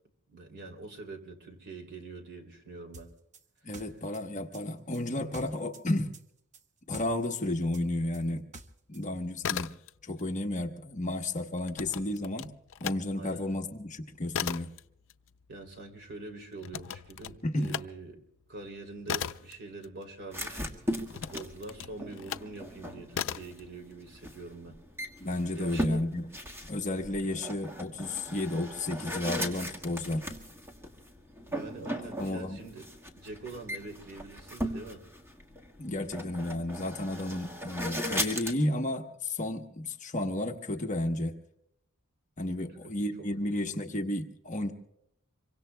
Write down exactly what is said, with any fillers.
Yani o sebeple Türkiye'ye geliyor diye düşünüyorum ben. Evet, para ya para. Oyuncular para o- para aldığı sürece oynuyor yani. Daha öncesinde çok oynayamıyor. Maaşlar falan kesildiği zaman oyuncuların Aynen. performansında düşüklük gösteriyor. Yani sanki şöyle bir şey oluyormuş gibi. Eee, kariyerinde bir şeyleri başarmış futbolcular son bir vurgun yapayım diye Türkiye'ye geliyor gibi hissediyorum ben. Bence de öyle Yaşlı. yani. Özellikle yaşı otuz yedi otuz sekiz civarı olan futbolcular. Yani aynen. Ama Yani olan şimdi Ceko'dan ne bekleyebilirsin ki, değil mi? gerçekten öyle yani. Zaten adamın e, kariyeri iyi ama son şu an olarak kötü bence. Hani bir Kötü. Çok. yirmi bir yaşındaki bir oyuncu